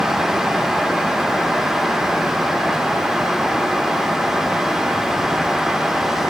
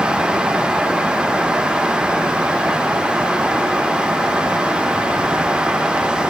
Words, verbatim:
(no speech)